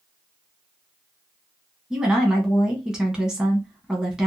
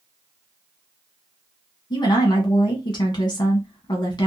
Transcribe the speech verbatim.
You and I, my boy, he turned to his son, are left